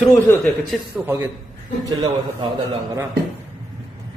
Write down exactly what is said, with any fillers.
들어오셔도 돼요. 그 치수 거기 주려고 해서 나와달라는 거랑.